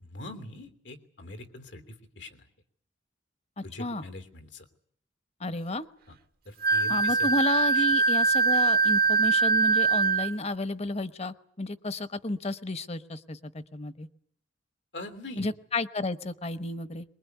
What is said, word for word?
मग मी एक American certification आहे. प्रोजेक्ट अच्छा. मॅनेजमेंटचं. अरे वाह! हां, तर हां, पी-एम-बी मग तुम्हाला ही सर्टिफिकेशन. या सगळ्या इन्फॉर्मेशन म्हणजे ऑनलाईन अवेलेबल व्हायच्या म्हणजे कसं का तुमचाच रिसर्च असायचा त्याच्यामध्ये? अ, नाही. म्हणजे काय करायचं, काय नाही वगैरे?